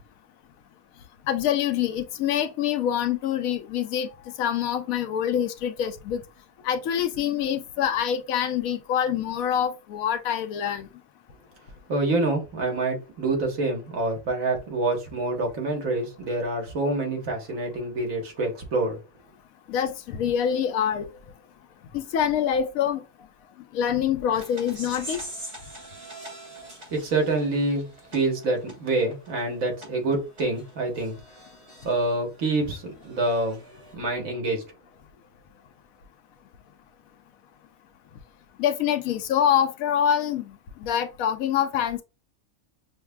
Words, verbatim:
Absolutely, it's make me want to revisit some of my old history textbooks. Actually, see if I can recall more of what I learned. Uh, you know, I might do the same, or perhaps watch more documentaries. There are so many fascinating periods to explore. That's really all. It's an a lifelong learning process, is not it? It certainly feels that way, and that's a good thing, I think. Uh, keeps the mind engaged. Definitely. So after all that talking of hands